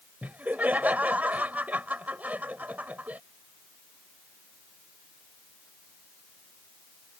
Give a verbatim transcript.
(no speech)